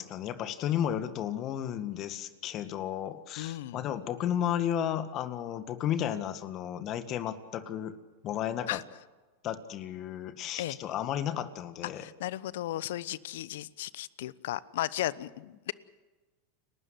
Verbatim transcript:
あの、やっぱ人にもよると思うんですけど、うん。ま、でも僕の周りは、あの、僕みたいなその内定全くもらえなかったっていうええ。人はあまりいなかったのあ、で、なるほど。そういう時期、じ時期っていうか、まあ、じゃあ、ん